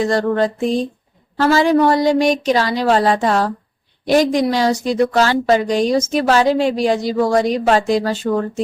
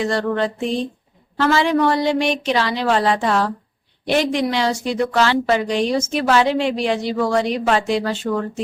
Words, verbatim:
जरूरत थी। हमारे मोहल्ले में एक किराने वाला था। एक दिन मैं उसकी दुकान पर गई। उसके बारे में भी अजीबोगरीब बातें मशहूर थी।